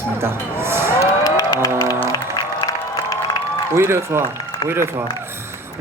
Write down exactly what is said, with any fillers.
어... 오히려 좋아 오히려 좋아